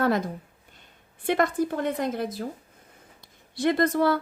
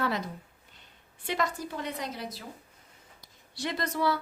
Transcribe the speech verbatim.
Ramadan. C'est parti pour les ingrédients. J'ai besoin